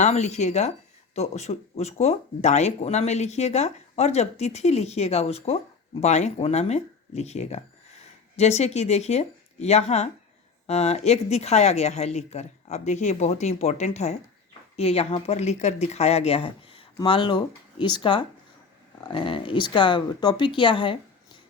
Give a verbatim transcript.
नाम लिखिएगा तो उस, उसको दाएं कोना में लिखिएगा और जब तिथि लिखिएगा उसको बाएं कोना में लिखिएगा। जैसे कि देखिए यहाँ एक दिखाया गया है लिखकर, आप देखिए बहुत ही इम्पोर्टेंट है, ये यहाँ पर लिखकर दिखाया गया है। मान लो इसका इसका टॉपिक क्या है,